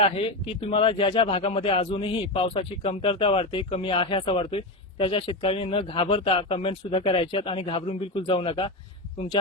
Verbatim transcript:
आहे की तुम्हाला ज्या ज्या भागामध्ये अजूनही पावसाची कमतरता वाढते, कमी आहे असं वाटतोय, त्याच्या शेतकऱ्यांनी न घाबरता कमेंट सुद्धा करायच्यात आणि घाबरून बिलकुल जाऊ नका. तुमच्या